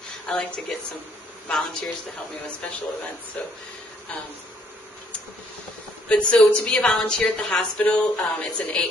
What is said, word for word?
I like to get some volunteers to help me with special events. So, um, but so to be a volunteer at the hospital, um, it's an eight